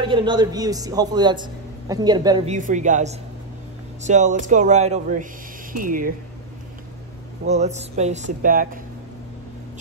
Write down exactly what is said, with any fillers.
Get another view. See, hopefully that's I can get a better view for you guys. So let's go right over here. Well, let's space it back